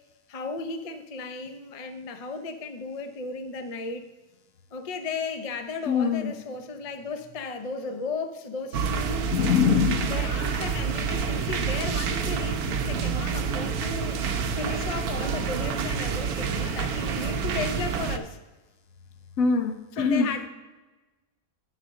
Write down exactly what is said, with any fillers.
how he can climb and how they can do it during the night. Okay, they gathered all the Hmm. resources like those ta- those ropes, those tools, their guns and ammunition. See, there once they reach, they cannot afford to finish off all the bullets and everything. No? That will lead to danger for us. Hmm. So they had